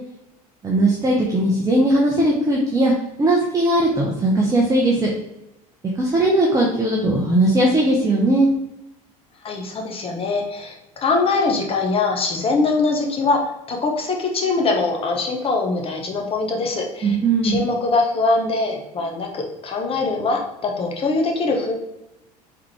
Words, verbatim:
話したい時に自然に話せる空気やうなずきがあると参加しやすいです。生かされない環境だと話しやすいですよね。はい、そうですよね。考える時間や自然なうなずきは多国籍チームでも安心感を生む大事なポイントです。うん、沈黙が不安ではなく、考えるはだと共有できる